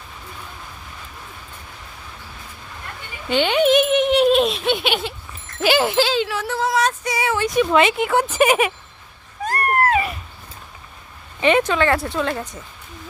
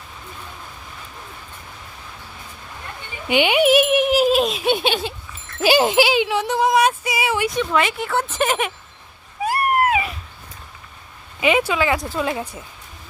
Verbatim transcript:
এই এই নন্দু মামা আসছে, ঐশী ভয়ে কি করছে? এ চলে গেছে চলে গেছে